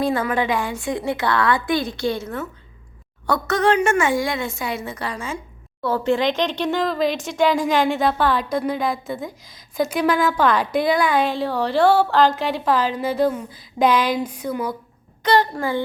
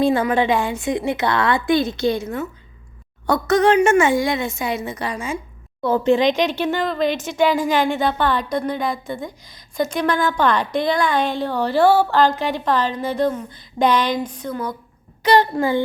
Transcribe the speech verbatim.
ഇനി നമ്മുടെ ഡാൻസിന് കാത്തിരിക്കുകയായിരുന്നു. ഒക്കെ കൊണ്ടും നല്ല രസമായിരുന്നു കാണാൻ. കോപ്പിറൈറ്റ് അടിക്കുന്ന മേടിച്ചിട്ടാണ് ഞാനിത് ആ പാട്ടൊന്നും ഇടാത്തത്. സത്യം പറഞ്ഞാൽ പാട്ടുകളായാലും ഓരോ ആൾക്കാർ പാടുന്നതും ഡാൻസും ഒക്കെ നല്ല